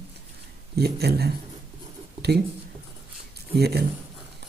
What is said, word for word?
ये L है, ठीक है, ये L।